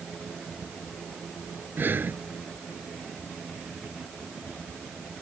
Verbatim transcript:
(no speech)